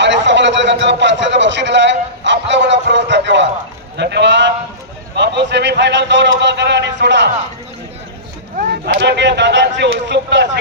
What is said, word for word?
आणि समालोचकांना पाचशेचं बक्षीस दिलाय. आपल्या मनपूर्वक धन्यवाद. धन्यवाद बापू. सेमीफायनल दौर उभा करा आणि सोडा. दादांची उत्सुकता